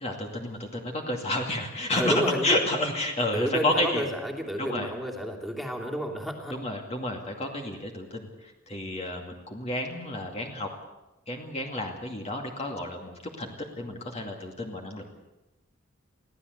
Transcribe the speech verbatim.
Là tự tin nhưng mà tự tin phải có cơ sở kìa. Ừ, đúng rồi, đúng rồi. Ừ, ừ, Tự phải tin có phải cái có cơ gì sở chứ tự đúng tin mà rồi. hông có cơ sở là tự cao nữa, đúng hông? Đó, đó. Đúng rồi, đúng rồi, phải có cái gì để tự tin. Thì, ờ, mình cũng ráng là ráng học, ráng ráng làm cái gì đó để có, gọi là, một chút thành tích để mình có thể là tự tin vào năng lực.